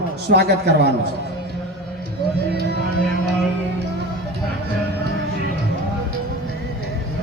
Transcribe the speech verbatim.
સ્વાગત કરવાનું છે.